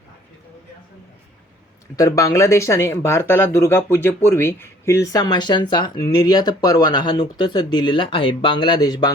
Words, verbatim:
तर बांगलादेशाने भारताला दुर्गापूजेपूर्वी हिल्सा माशांचा निर्यात परवाना हा नुकताच दिलेला आहे. बांगलादेश